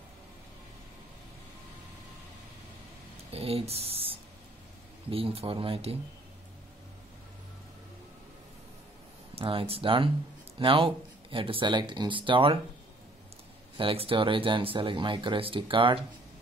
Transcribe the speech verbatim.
It's being formatting. Uh, it's done. Now you have to select install, select storage and select micro S D card.